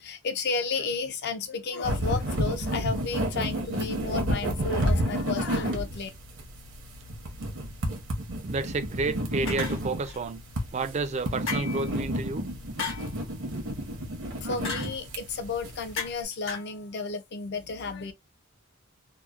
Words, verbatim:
It really is. And speaking of workflows, I have been trying to be more mindful of my personal growth lately. That's a great area to focus on. What does uh, personal growth mean to you? For me, it's about continuous learning, developing better habits,